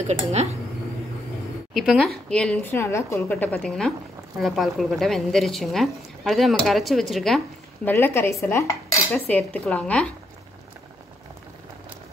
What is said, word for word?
கட்டுங்க. இப்போங்க ஏழு நிமிஷம் நல்லா கொழுக்கட்டை பார்த்தீங்கன்னா நல்லா பால் கொழுக்கட்டை வெந்துருச்சுங்க. அடுத்து நம்ம கரைச்சி வச்சுருக்க வெள்ளை கரைசலை இப்போ சேர்த்துக்கலாங்க.